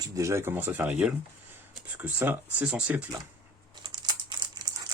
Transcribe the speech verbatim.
Puis déjà, il commence à faire la gueule. Parce que ça, c'est censé être là.